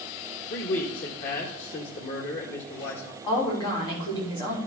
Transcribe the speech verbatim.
Three weeks had passed since the murder at Mister Weiss's. All were gone, including his own.